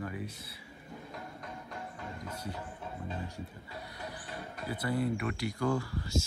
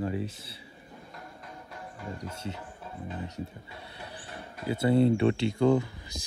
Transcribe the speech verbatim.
Nariz यो चाहिँ डोटीको